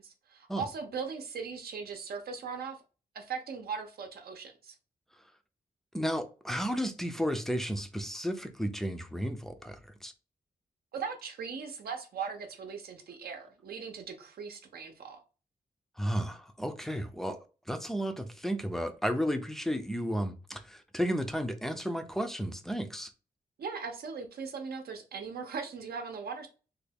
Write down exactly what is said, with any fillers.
Huh. Also, building cities changes surface runoff, affecting water flow to oceans. Now, how does deforestation specifically change rainfall patterns? Without trees, less water gets released into the air, leading to decreased rainfall. Ah, okay. Well, that's a lot to think about. I really appreciate you um taking the time to answer my questions. Thanks. Yeah, absolutely. Please let me know if there's any more questions you have on the water